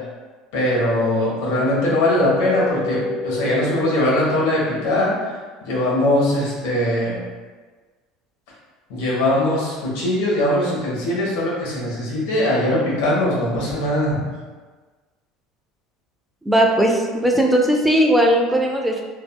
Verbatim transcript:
pero pues, realmente no vale la pena porque, o sea, ya nos fuimos a llevar una tabla de picar, llevamos este, llevamos cuchillos, llevamos los utensilios, todo lo que se necesite, allá lo picamos, no pasa nada. Va, pues, pues entonces sí, igual podemos decir